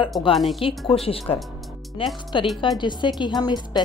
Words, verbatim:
उगाने की कोशिश करें। नेक्स्ट तरीका जिससे कि हम इस